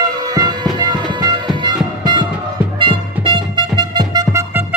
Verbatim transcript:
(no speech)